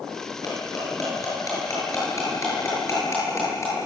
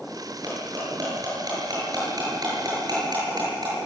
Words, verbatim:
(no speech)